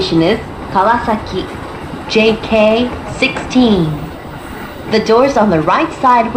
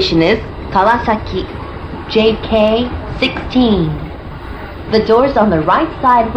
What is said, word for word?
Kawasaki J K sixteen. The doors on the right side